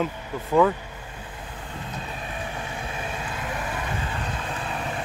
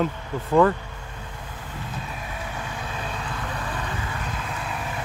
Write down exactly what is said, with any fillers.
before.